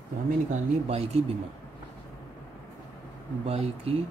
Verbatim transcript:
तो हमें निकालनी है बाई की विमा, बाई की